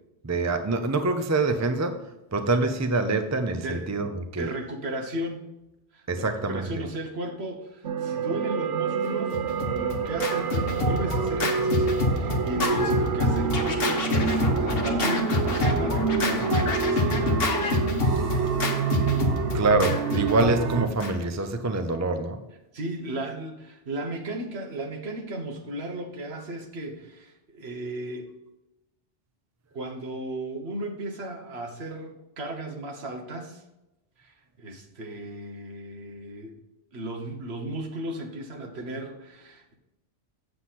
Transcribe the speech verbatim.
De a no no creo que sea de defensa, pero tal vez sí de alerta en el De sentido de de que recuperación. De recuperación, o exactamente. sea, el cuerpo, si duelen los músculos, lo que hace el cuerpo, vuelves a hacer ejercicio y entonces lo que hace el cuerpo es darte una recuperación progresiva. Claro, igual es como familiarizarse con el dolor, ¿no? Sí, la, la mecánica, la mecánica muscular lo que hace es que eh, cuando uno empieza a hacer cargas más altas, este, los, los músculos empiezan a tener